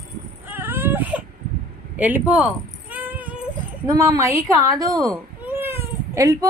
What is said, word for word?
వెళ్ళిపో, నువ్వు మా అమ్మాయి కాదు, వెళ్ళిపో.